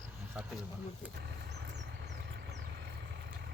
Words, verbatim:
satu je bang.